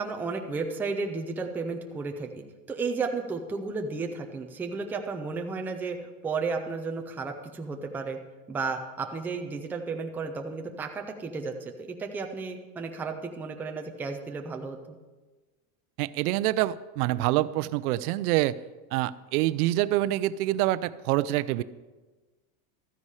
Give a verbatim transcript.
আমরা অনেক ওয়েবসাইটে ডিজিটাল পেমেন্ট করে থাকি। তো এই যে আপনি তথ্যগুলো দিয়ে থাকেন, সেগুলো কি আপনার মনে হয় না যে পরে আপনার জন্য খারাপ কিছু হতে পারে? বা আপনি যেই ডিজিটাল পেমেন্ট করেন তখন কিন্তু টাকাটা কেটে যাচ্ছে। তো এটা কি আপনি মানে খারাপ দিক মনে করেন না যে ক্যাশ দিলে ভালো হতো? হ্যাঁ, এটা কিন্তু একটা মানে ভালো প্রশ্ন করেছেন যে আ এই ডিজিটাল পেমেন্টের ক্ষেত্রে কিন্তু আবার একটা খরচের একটা